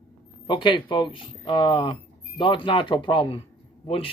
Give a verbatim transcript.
Okay, folks, uh, dog's natural problem. Once